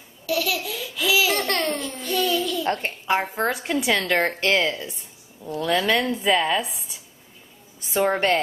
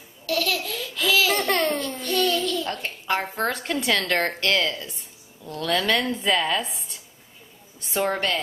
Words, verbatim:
Okay, our first contender is lemon zest sorbet.